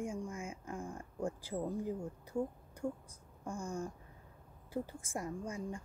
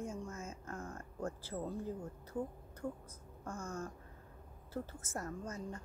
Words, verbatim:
ยังมาอวดโฉมอยู่ทุกทุกทุกทุกสามวันนะคะ